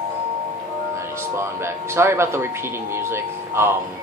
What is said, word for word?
And then you spawn back. Sorry about the repeating music. Um,